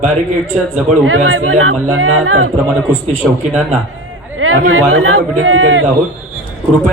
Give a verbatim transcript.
बॅरिकेडच्या जवळ उभ्या असलेल्या मल्लांना त्याचप्रमाणे कुस्ती शौकीनांना आम्ही वारंवार विनंती करीत आहोत कृपया